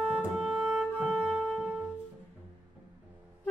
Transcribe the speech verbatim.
(no speech)